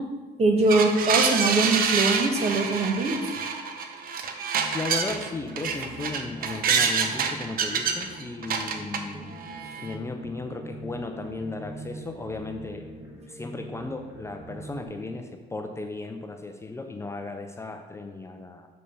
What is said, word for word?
ये जो टेस्ट है ना वो निकले हैं सोलो से हैं la verdad sí, creo que fue un, un tema alimenticio como te dije y, y en mi opinión creo que es bueno también dar acceso, obviamente siempre y cuando la persona que viene se porte bien, por así decirlo, y no haga desastre ni haga